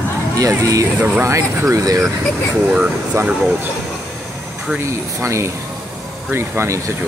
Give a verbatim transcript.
Yeah, the, the ride crew there for Thunderbolt, pretty funny, pretty funny situation.